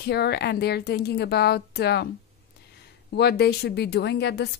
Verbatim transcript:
care and they're thinking about um, what they should be doing at this